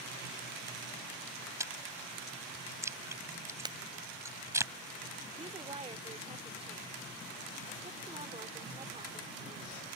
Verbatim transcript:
These are wired for your testing chain. A six small board with no pockets.